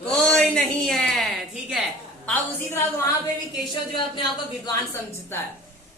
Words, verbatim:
कोई नहीं है, ठीक है। अब उसी तरह वहाँ पे भी केशव जो है अपने आप को विद्वान समझता है।